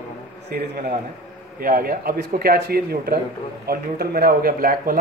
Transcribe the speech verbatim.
Series में लगाना है। ये आ गया। अब इसको क्या चाहिए, न्यूट्रल, और न्यूट्रल मेरा हो गया ब्लैक वाला।